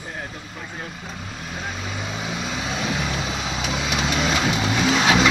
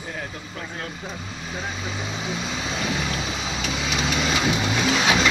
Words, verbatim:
Yeah, it doesn't break it up.